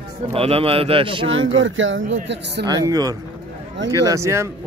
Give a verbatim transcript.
odam adashishi mumkin. Angorka, angorka qismi. Angor. Ikkalasi ham